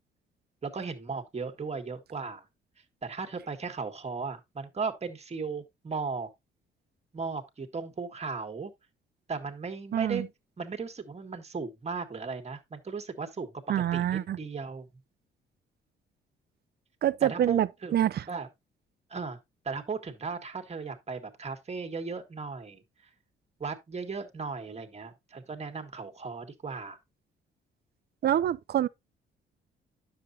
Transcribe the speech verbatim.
แล้วก็เห็นหมอกเยอะด้วยเยอะกว่าแต่ถ้าเธอไปแค่เขาค้ออ่ะมันก็เป็นฟิลหมอกหมอกอยู่ตรงภูเขาแต่มันไม่อืไม่ได้มมันไม่ได้รู้สึกว่ามันมันสูงมากหรืออะไรนะมันก็รู้สึกว่าสูงกว่าปอ่กตินิดาเดียวก็แต่ถ้าจะเป็นแบบพูดถึงแนวทางแบบเออแต่ถ้าพูดถึงถ้าถ้าเธออยากไปแบบคาเฟ่เยอะๆหน่อยวัดเยอะๆหน่อยอะไรเงี้ยฉันก็แนะนำเขาค้อดีกว่าแล้วแบบคน